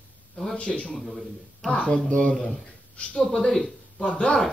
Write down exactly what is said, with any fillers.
А вообще о чем мы говорили? А, подарок. Что подарить? Подарок